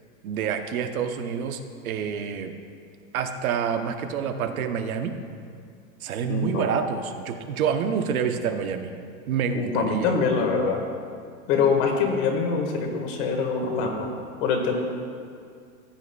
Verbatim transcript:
de aquí a Estados Unidos eh, hasta más que todo la parte de Miami, salen muy baratos. Yo, yo a mí me gustaría visitar Miami. Me A mí gustaría. también, la verdad. Pero más que Miami me gustaría conocer Orlando, por el tema.